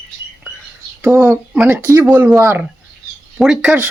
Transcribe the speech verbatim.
তো মানে কি বলবো আর, পরীক্ষার